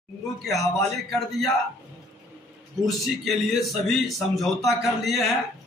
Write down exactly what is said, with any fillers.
लोगों के हवाले कर दिया। कुर्सी के लिए सभी समझौता कर लिए हैं।